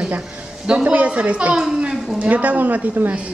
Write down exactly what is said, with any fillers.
Ya. Yo te voy a hacer este. Yo te hago uno a ti, tú me haces.